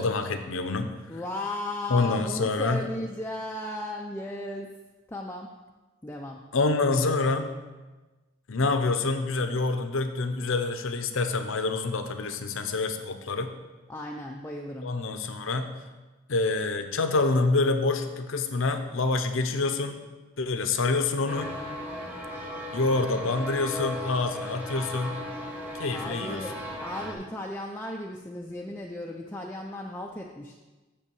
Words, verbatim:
O da hak etmiyor bunu. Wow, Ondan sonra... söyleyeceğim. Yes. Tamam. Devam. Ondan sonra ne yapıyorsun? Güzel yoğurdun, döktün. Üzerine şöyle istersen maydanozunu da atabilirsin. Sen seversin otları. Aynen, bayılırım. Ondan sonra e, çatalının böyle boşluklu kısmına lavaşı geçiriyorsun. Böyle sarıyorsun onu. Yoğurda bandırıyorsun. Ağzına atıyorsun. Keyifle yiyorsun. Abi İtalyanlar gibisiniz, yemin ediyorum. İtalyanlar halt etmiş.